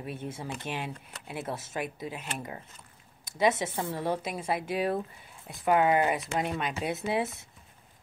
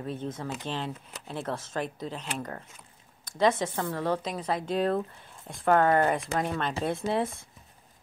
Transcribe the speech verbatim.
reuse them again, and they go straight through the hanger. That's just some of the little things I do as far as running my business.